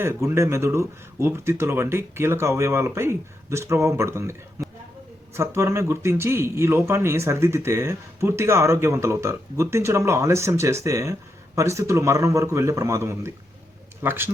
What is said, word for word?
గుండె, మెదడు, ఊపిరితిత్తుల వంటి కీలక అవయవాలపై దుష్ప్రభావం పడుతుంది. సత్వరమే గుర్తించి ఈ లోపాన్ని సరిదిద్దితే పూర్తిగా ఆరోగ్యవంతులవుతారు. గుర్తించడంలో ఆలస్యం చేస్తే పరిస్థితులు మరణం వరకు వెళ్లే ప్రమాదం ఉంది. లక్షణ